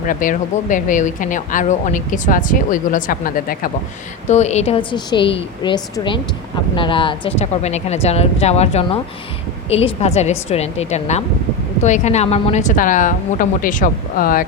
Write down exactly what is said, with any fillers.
আমরা বের হব, বের হয়ে ওইখানে আরও অনেক কিছু আছে, ওইগুলো হচ্ছে আপনাদের দেখাবো। তো এটা হচ্ছে সেই রেস্টুরেন্ট, আপনারা চেষ্টা করবেন এখানে যাওয়ার জন্য। ইলিশ ভাজা রেস্টুরেন্ট এটার নাম। তো এখানে আমার মনে হচ্ছে তারা মোটামুটি সব